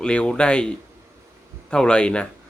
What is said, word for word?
เร็วได้เท่าไหร่นะ